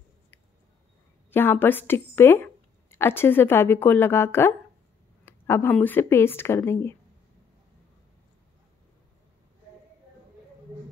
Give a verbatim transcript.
यहाँ पर स्टिक पे अच्छे से फेविकोल लगाकर अब हम उसे पेस्ट कर देंगे।